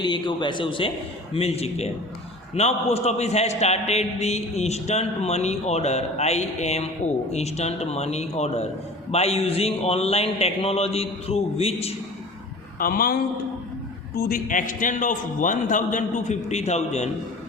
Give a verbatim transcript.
ये कि वो पैसे उसे मिल चुके हैं। Now post office has started the instant money order I M O instant money order by using online technology through which amount to the extent of one thousand to fifty thousand